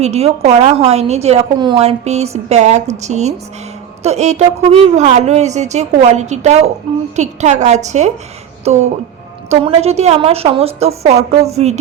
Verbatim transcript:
Video করা হয়নি, যেরকম ওয়ান পিস, ব্যাগ, জিন্স। তো এটা খুবই ভালো এসেছে, কোয়ালিটিটাও ঠিকঠাক আছে। তো তোমরা যদি আমার সমস্ত ফটো ভিডিও